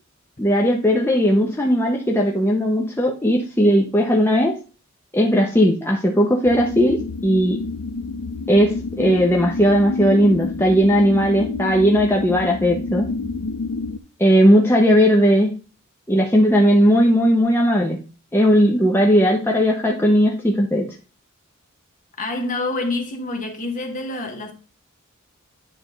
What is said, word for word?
de áreas verdes y de muchos animales que te recomiendo mucho ir si puedes alguna vez, es Brasil. Hace poco fui a Brasil y es eh, demasiado, demasiado lindo. Está lleno de animales, está lleno de capibaras, de hecho. Eh, mucha área verde y la gente también muy, muy, muy amable. Es un lugar ideal para viajar con niños chicos, de hecho. Ay, no, buenísimo. Y aquí es desde lo- las